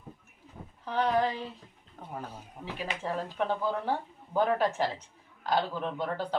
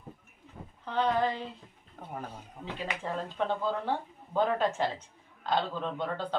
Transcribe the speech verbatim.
Hi வணக்கம். இன்றைக்கி என்ன சேலஞ்ச் பண்ண போகிறோன்னா பரோட்டா சேலஞ்ச். ஆளுக்கு ஒரு ஒரு பரோட்டா